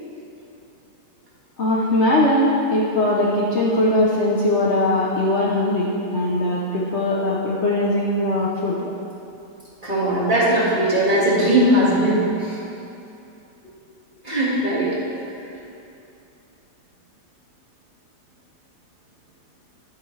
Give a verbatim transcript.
Uh, imagine if uh, the kitchen could uh, sense you are uh, you are hungry and uh, prepare uh, preparing uh, food. Come on, that's not future. That's a dream husband, right?